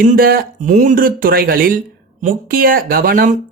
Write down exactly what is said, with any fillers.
இந்த மூன்று துறைகளில் முக்கிய கவனம்